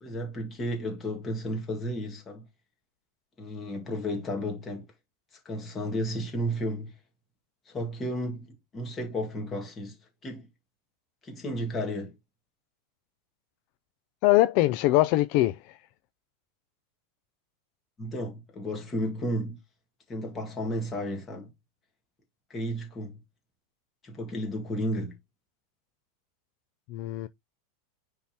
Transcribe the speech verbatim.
Pois é, porque eu tô pensando em fazer isso, sabe? Em aproveitar meu tempo descansando e assistindo um filme. Só que eu não, não sei qual filme que eu assisto. O que, que, que você indicaria? Cara, depende, você gosta de quê? Então, eu gosto de filme com, que tenta passar uma mensagem, sabe? Crítico, tipo aquele do Coringa. Hum,